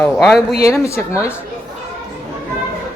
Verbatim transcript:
Ay bu yeni mi çıkmış?